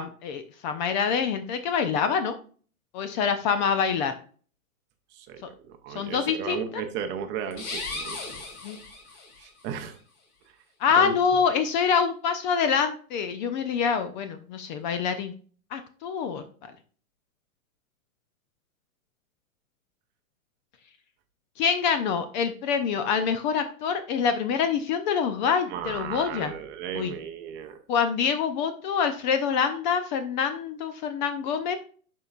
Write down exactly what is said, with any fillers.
eh, fama era de gente que bailaba, ¿no? ¿O esa era fama a bailar? Sí, son no, son dos distintas. Ese era un reality. Ah, no, eso era un paso adelante. Yo me he liado. Bueno, no sé, bailarín. Actor, vale. ¿Quién ganó el premio al mejor actor en la primera edición de los, de los Goya? Uy. Juan Diego Boto, Alfredo Landa, Fernando Fernán Gómez,